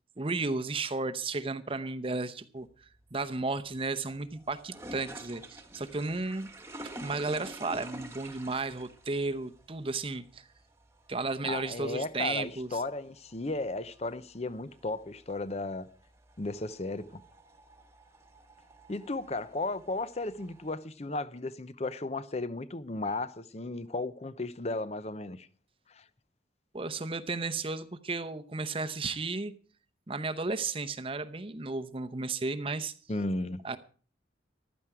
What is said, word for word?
Reels e Shorts chegando pra mim delas, tipo, das mortes, né? São muito impactantes, né? Só que eu não. Mas a galera fala, é bom demais, roteiro, tudo assim, que é uma das Ah, melhores de todos os é, cara, a tempos. história em si é, a história em si é muito top, a história da, dessa série, pô. E tu, cara, qual, qual a série assim que tu assistiu na vida assim que tu achou uma série muito massa assim, e qual o contexto dela mais ou menos? Pô, eu sou meio tendencioso porque eu comecei a assistir na minha adolescência, né? Eu era bem novo quando eu comecei, mas Sim.